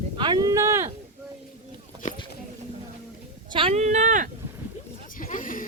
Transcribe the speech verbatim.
ಅಣ್ಣ ಚಣ್ಣ